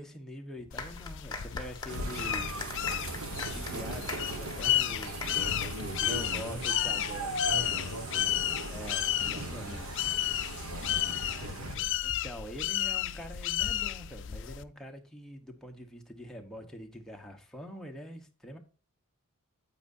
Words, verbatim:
esse nível aí, tá normal, velho. Você pega aquele piada, eu volto e é, então, ele é um cara, ele não é bom, velho, mas ele é um cara que, do ponto de vista de rebote ali de garrafão, ele é extrema.